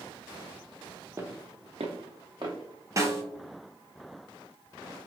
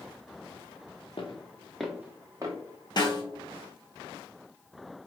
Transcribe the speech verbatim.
(no speech)